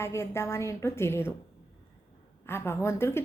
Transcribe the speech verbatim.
తాగేద్దామని ఏంటో తెలియదు. ఆ భగవంతుడికి